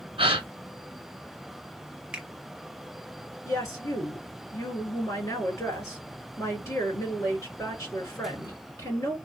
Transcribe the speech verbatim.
Yes, you, you whom I now address, my dear middle-aged bachelor friend, can no